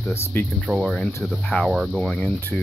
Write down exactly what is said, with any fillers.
the speed controller into the power going into